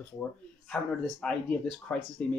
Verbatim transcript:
before, haven't heard of this idea of this crisis they made